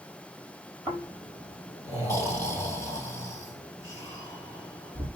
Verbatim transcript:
(no speech)